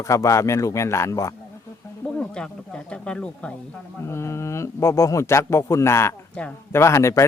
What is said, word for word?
ครับว่าแม่นลูกแม่นหลานบ่บ่ฮู้จักดอกจ้ะจักว่าลูกไผอืมบ่บ่ฮู้จักบ่คุ้นหน้าจ้ะแต่ว่าหันได้ไป